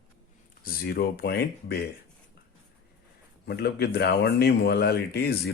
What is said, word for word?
zero point બે, મતલબ કે દ્રાવણની મોલાલિટી